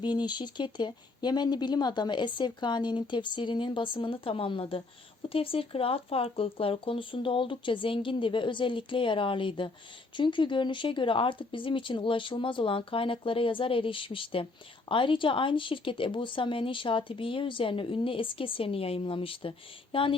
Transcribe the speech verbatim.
B'nin şirketi Yemenli bilim adamı Es-Sevkani'nin tefsirinin basımını tamamladı. Bu tefsir kıraat farklılıkları konusunda oldukça zengindi ve özellikle yararlıydı. Çünkü görünüşe göre artık bizim için ulaşılmaz olan kaynaklara yazar erişmişti. Ayrıca aynı şirket Ebu Same'nin Şatibiye üzerine ünlü eski eserini yayımlamıştı. Yani